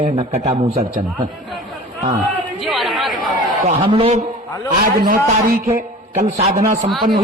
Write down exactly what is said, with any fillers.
नक्कटा मूसर चंद। हाँ, तो हम लोग आज नौ तारीख है, कल साधना संपन्न